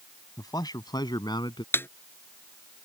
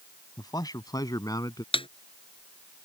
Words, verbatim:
A flash of pleasure mounted to